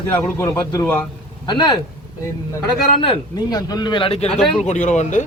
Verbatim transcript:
கொடுக்கணும் பத்து ரூபா அண்ணன் கடைக்கார அண்ணன் நீங்க சொல்லுவேன் அடிக்கடி தொப்புள் கொடி வந்து